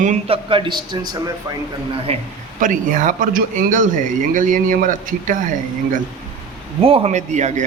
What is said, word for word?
moon तक का distance हमें फाइंड करना है, पर यहाँ पर जो एंगल है, एंगल यानी हमारा थीटा है एंगल, वो हमें दिया गया